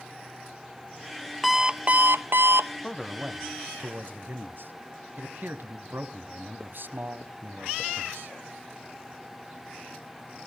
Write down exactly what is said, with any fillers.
Further away, towards the Zinmas, it appeared to be broken by a number of small, narrow footprints.